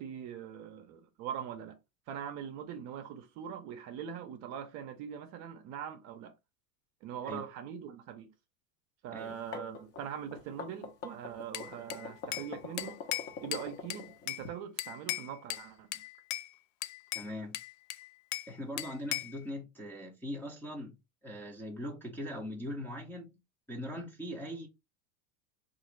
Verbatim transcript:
في آه، ورم ولا لا. فانا اعمل الموديل ان هو ياخد الصوره ويحللها ويطلع لك فيها نتيجه مثلا نعم او لا، ان هو ورم ايوه حميد ولا خبيث. ف... ايوه فانا هعمل بس الموديل وه- وهستخرج لك منه اي بي اي كي انت تاخده تستعمله في الموقع عندك. تمام. احنا برضو عندنا في الدوت نت آه، في اصلا آه، زي بلوك كده او مديول معين بنرن فيه اي